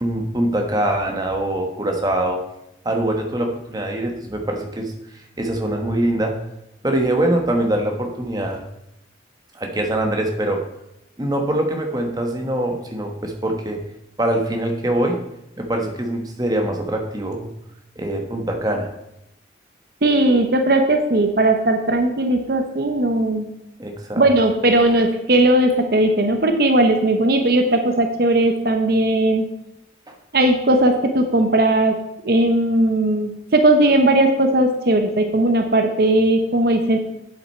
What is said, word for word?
mm, Punta Cana o Curazao, Aruba, ya tuve la oportunidad de ir, entonces me parece que es, esa zona es muy linda. Pero dije, bueno, también darle la oportunidad aquí a San Andrés, pero no por lo que me cuentas, sino, sino pues porque para el fin al que voy, me parece que sería más atractivo eh, Punta Cana. Sí, yo creo que sí, para estar tranquilito así, no. Exacto. Bueno, pero no es que lo de te dice, ¿no? Porque igual es muy bonito y otra cosa chévere es también, hay cosas que tú compras, em, se consiguen varias cosas chéveres, hay como una parte como el